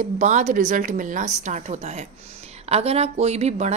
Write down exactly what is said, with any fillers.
बाद रिज़ल्ट मिलना स्टार्ट होता है। अगर आप कोई भी बड़ा